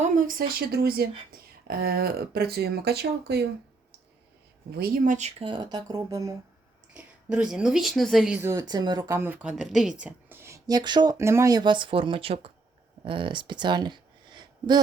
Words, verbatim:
Ми все ще, друзі, працюємо качалкою, виїмочки отак робимо. Друзі, ну вічно залізу цими руками в кадр. Дивіться, якщо немає у вас формочок спеціальних,